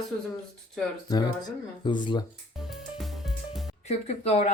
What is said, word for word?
Sözümüzü tutuyoruz. Evet. Gördün mü? Hızlı. Küp küp doğran